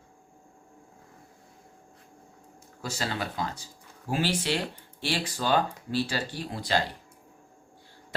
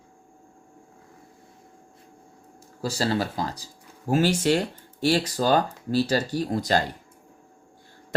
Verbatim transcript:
question number पाँच, भूमि से एक सौ मीटर की ऊंचाई